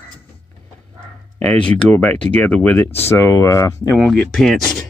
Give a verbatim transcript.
as you go back together with it, so uh, it won't get pinched.